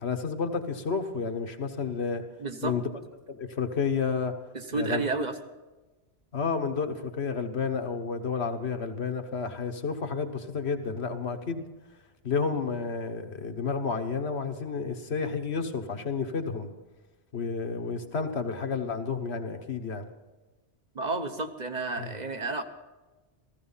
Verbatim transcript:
على اساس برضك يصرفوا، يعني مش مثلا من بالظبط. دول مثلا افريقيه السويد غاليه قوي غلبانه. اصلا. اه من دول افريقيه غلبانه او دول عربيه غلبانه، فهيصرفوا حاجات بسيطه جدا. لا هم اكيد لهم آه، دماغ معينه، وعايزين السائح يجي يصرف عشان يفيدهم و- ويستمتع بالحاجه اللي عندهم، يعني اكيد يعني. اه بالظبط. انا يعني انا